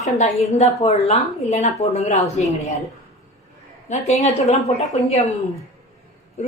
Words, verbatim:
Option தான், இருந்தால் போடலாம், இல்லைன்னா போடணுங்கிற அவசியம் கிடையாது. ஏன்னா தேங்காய் தூள்லாம் போட்டால் கொஞ்சம்